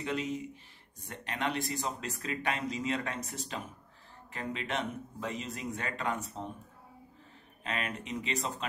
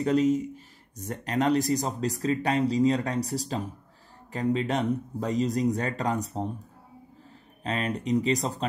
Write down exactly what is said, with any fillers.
Basically, the analysis of discrete time linear time system can be done by using Z transform, and in case of